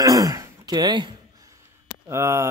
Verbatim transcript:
Okay. Uh,